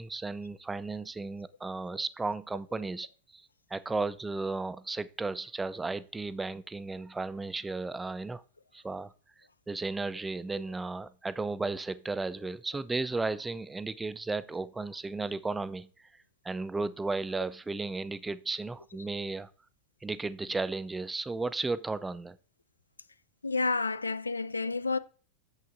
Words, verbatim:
and financing uh, strong companies across the sectors such as I T, banking, and financial. Uh, you know, for this energy, then uh, automobile sector as well. So this rising indicates that open signal economy and growth, while uh, feeling indicates you know may uh, indicate the challenges. So what's your thought on that? Yeah, definitely. And you what?